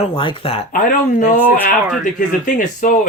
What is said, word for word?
I don't like that. I don't know it's, it's after hard. because the thing is so